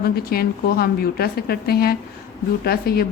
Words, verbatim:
की चेन को हम ब्यूटा से करते हैं। ब्यूटा से ये